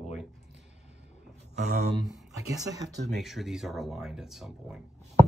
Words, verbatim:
Um, I guess I have to make sure these are aligned at some point.